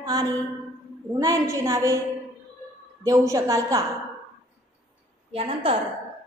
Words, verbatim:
आणि ऋण यांची नावे देऊ शकाल का? यानंतर